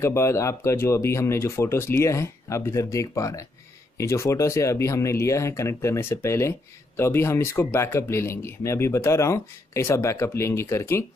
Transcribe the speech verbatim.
के बाद आपका जो अभी हमने जो फ़ोटोज़ लिया है आप इधर देख पा रहे हैं, ये जो फ़ोटोज़ है अभी हमने लिया है कनेक्ट करने से पहले। तो अभी हम इसको बैकअप ले लेंगे, मैं अभी बता रहा हूँ कैसा बैकअप लेंगे करके।